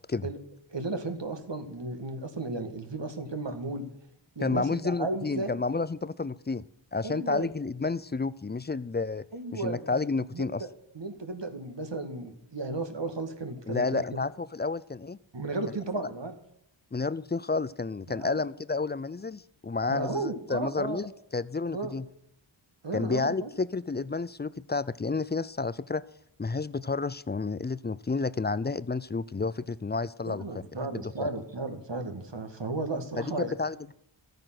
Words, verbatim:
كده. ال اللي أنا فهمته أصلًا إن إن أصلًا يعني الvape أصلًا كان معمول كان للناس معمول اللي zero nicotine كان عايزة معمول عشان تبطّل نيكوتين، عشان تعالج أيوه. الإدمان السلوكي مش ال مش إنك أيوه، تعالج إن النيكوتين أصلًا. أنت إن أنت تبدأ مثلًا يعني هو في الأول خالص كان لا، كان لأ، أنت عارف هو في الأول كان إيه؟ من غير كان نيكوتين طبعًا أنا أصلًا عارف. من غير نيكوتين خالص، كان كان أنا قلم كده أول لمّا نزل ما ومعاه أنا إزازة عارف، آه، مازر ميلك آه، كانت zero nicotine. آه، أيوه كان أنا عارف، بيعالج آه. فكرة الإدمان السلوكي بتاعتك، لإن في ناس على فكرة ما هياش بتهرّش من قلة النيكوتين، لكن عندها إدمان سلوكي، اللي هو فكرة إن هو عايز يطلّع أيوه دخان، بيحب فعلًا، الدخان. فعلًا، فعلًا، فعلًا، ف فهو لأ فدي الصراحة كانت يعني بتعالج ال